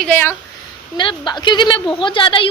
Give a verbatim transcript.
गया मेरा, क्योंकि मैं बहुत ज़्यादा